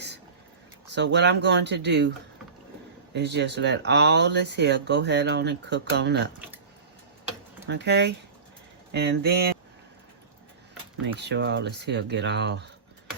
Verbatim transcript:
So what I'm going to do is just let all this here go ahead on and cook on up. Okay? And then make sure all this here get all